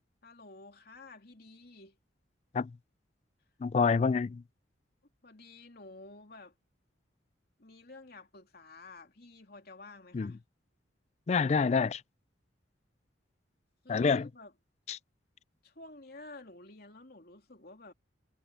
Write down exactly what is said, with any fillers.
ฮัลโหลค่ะพี่ดีครับน้องพลอยว่าไงพอดีหนูแบบมีเรื่องอยากปรึกษาอะพี่พอจะว่างไหมคะอืมได้ได้ได้หคือลายเรื่องแบบช่วงเนี้ยหนูเรียนแล้วหนูรู้สึกว่าแบบ